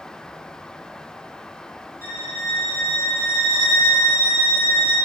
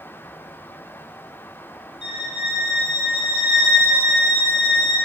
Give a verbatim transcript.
(no speech)